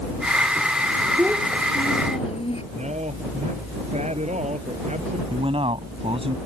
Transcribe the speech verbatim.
No, not bad at all. Went out, closing.